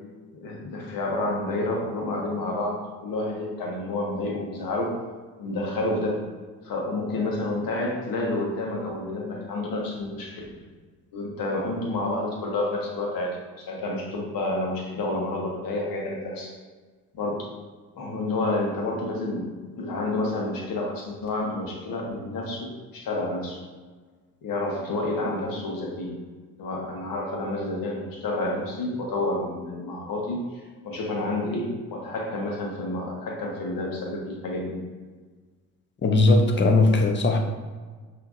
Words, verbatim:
في عباره عن دايره كلهم قاعدين مع بعض، كل واحد يحكي عن اللي هو مضايقه ومزعله ومدخله في ده. فممكن مثلا وانت قاعد تلاقي اللي قدامك او اللي جنبك عنده نفس المشكله، وانت وانتم مع بعض تحلوها في نفس الوقت عادي، وساعتها مش هتبقى مشكله ولا مرض ولا اي حاجه تانية تحصل برضه. هو اللي هو انت برضه لازم، اللي عنده مثلا مشكله وحاسس ان هو عنده مشكله من نفسه يشتغل على نفسه، يعرف اللي هو يدعم نفسه ذاتيا. اللي هو انا هعرف ادعم نفسي ذاتيا، اشتغل على نفسي واطور من مهاراتي واشوف انا عندي ايه، واتحكم مثلا في الم... اتحكم في اللي مسبب لي الحاجات دي. وبالظبط كلامك صح.